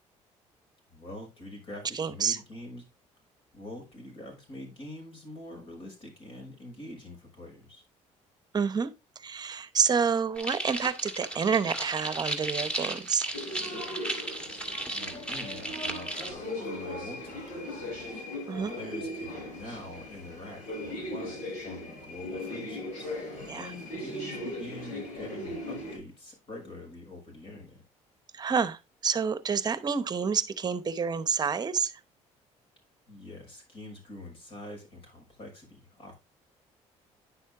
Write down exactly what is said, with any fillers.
Well, three D graphics Games. made games. Well, three D graphics made games more realistic and engaging for players. hmm So, what impact did the internet have on video games? Well, the internet allowed for multiplayer. hmm Players could now interact worldwide, forming global friendships, Yeah. and games began getting updates regularly over the internet. Huh. So, does that mean games became bigger in size? Yes, games grew in size and complexity,